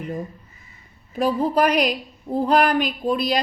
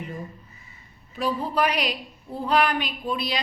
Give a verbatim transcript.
প্রভু কহে, উহা আমি করিয়া